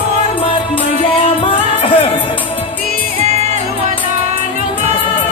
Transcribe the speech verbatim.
Mayaman.